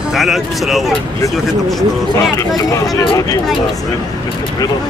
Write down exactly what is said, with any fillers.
تعال ادوس الاول.